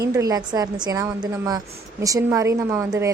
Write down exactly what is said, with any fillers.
Mind ரிலாக்ஸாக இருந்துச்சு. ஏன்னா வந்து நம்ம மிஷின் மாதிரி நம்ம வந்து வேலை